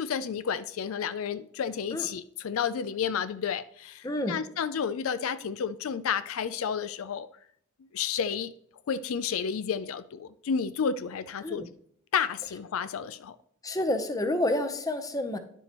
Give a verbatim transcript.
就算是你管钱，可能两个人赚钱一起存到这里面嘛，对不对？那嗯。像这种遇到家庭这种重大开销的时候，谁会听谁的意见比较多？就你做主还是他做主？嗯。大型花销的时候。是的是的，如果要像是买